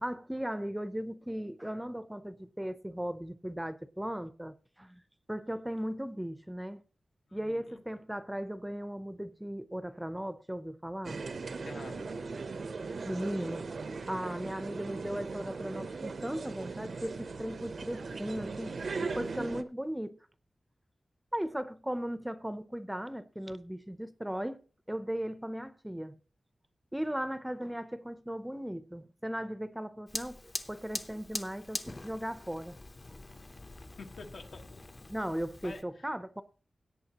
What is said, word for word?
Aqui, amiga, eu digo que eu não dou conta de ter esse hobby de cuidar de planta, porque eu tenho muito bicho, né? E aí, esses tempos atrás, eu ganhei uma muda de Orapranópolis, já ouviu falar? Menino, a minha amiga me deu essa Orapranópolis com tanta vontade que esses trem foi crescendo, assim, foi ficando muito bonito. Aí, só que como eu não tinha como cuidar, né? Porque meus bichos destroem, eu dei ele pra minha tia. E lá na casa da minha tia continuou bonito. Você não há de ver que ela falou assim, não, foi crescendo demais, eu tive que jogar fora. Não, eu fiquei Mas, chocada.